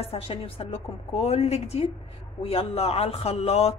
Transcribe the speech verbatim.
بس عشان يوصل لكم كل جديد. ويلا على الخلاط.